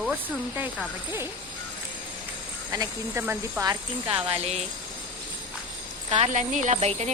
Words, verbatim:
roads ఉంటాయి కాబట్టి మనకి ఇంతమంది పార్కింగ్ కావాలి, కార్లన్నీ ఇలా బయటనే